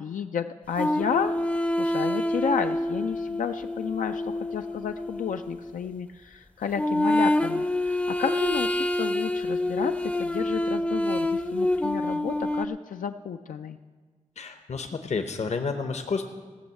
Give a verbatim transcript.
видят, а я уже я теряюсь. Я не всегда вообще понимаю, что хотел сказать художник своими каляки-маляками. А как же научиться лучше разбираться и поддерживать разговор, если, например, работа кажется запутанной? Ну смотри, в современном искусстве